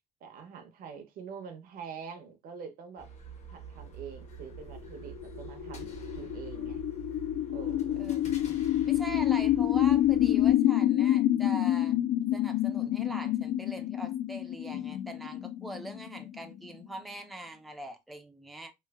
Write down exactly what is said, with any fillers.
แต่อาหารไทยที่นู่นมันแพงก็เลยต้องแบบหัดทำเองซื้อเป็นวัตถุดิบแล้วก็มาทำกินเองไงโอ้เออไม่ใช่อะไรเพราะว่าพอดีว่าฉันน่ะจะสนับสนุนให้หลานฉันไปเรียนที่ออสเตรเลียไงแต่นางก็กลัวเรื่องอาหารการกินพ่อแม่นางอะแหละอะไรอย่างเงี้ย